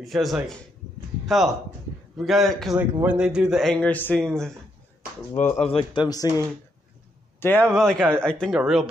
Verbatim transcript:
Because, like, hell, we got it, because, like, when they do the anger scenes of, of, like, them singing, they have, like, a, I think, a real